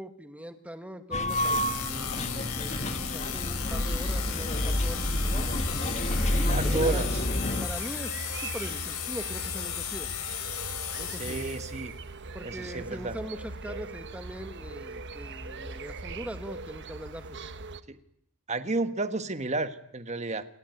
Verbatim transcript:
pimienta, ¿no? Entonces un par de horas horas. Para mí es súper efectivo, creo que es algo cocido. Sí, sí. Porque eso sí, se usan muchas carnes ahí también eh, que ya son duras, ¿no? Tienen que ablandarse. Sí. Aquí es un plato similar, en realidad.